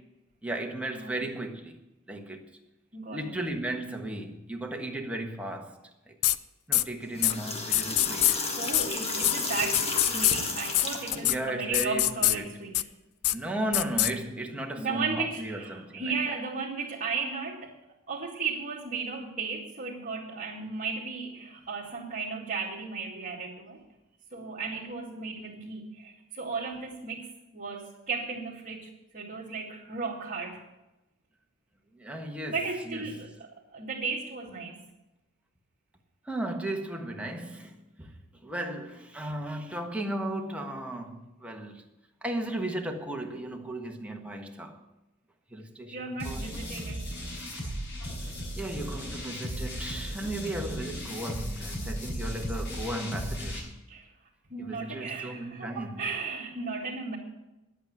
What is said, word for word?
Yeah, it melts very quickly. Like it Got it. literally melts away. You gotta eat it very fast. Like, you know, take it in your mouth really sweet. Oh, is, is it that sweet? I thought it is Yeah, a it's very very rock solid sweet. sweet. No, no, no. It's it's not a The son one which, papri or something like yeah, the that. one which I had, obviously it was made of dates, so it got, and might be uh, some kind of jaggery might be added to it. So, and it was made with ghee. So all of this mix was kept in the fridge, so it was like rock hard. Yeah, But yes, it's still, yes. uh, the taste was nice. Ah, taste would be nice. Well, uh, talking about, uh, well, I usually visit a Kurg. You know, Kurg is nearby. It's a hill You station, have of not course. visited it. Yeah, you're going to visit it. And maybe I will visit Goa sometimes. I think you're like a Goa ambassador. You Not visited so many times. not an